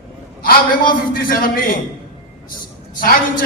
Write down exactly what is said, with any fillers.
ఆ memo fifty seven ని సాధించే